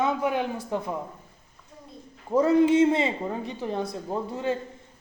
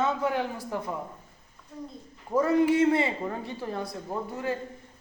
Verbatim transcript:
यहाँ पर अल मुस्तफ़ा कोरंगी में, कोरंगी तो यहाँ से बहुत दूर है।